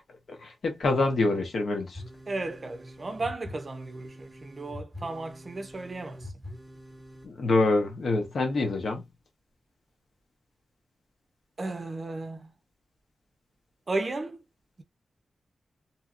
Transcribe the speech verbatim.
Hep kazan diye uğraşıyorum, öyle düşün. Evet kardeşim ama ben de kazan diye uğraşıyorum. Şimdi o tam aksinde söyleyemezsin. Doğru. Evet, sendeyiz hocam. Ee, ayın